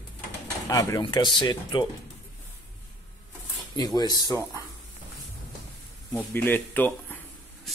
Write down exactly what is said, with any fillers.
apre un cassetto di questo mobiletto